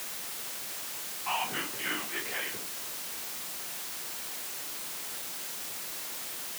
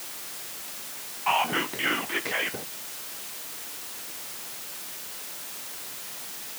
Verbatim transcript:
Ah, who knew we came?